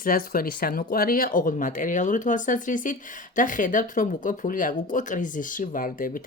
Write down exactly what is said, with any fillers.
რაც თქვენი სანუყვარია, ოღონდ მატერიალური თვალსაზრისით და ხედავთ, რომ უკვე ფული უკვე კრიზისში ვარდებით.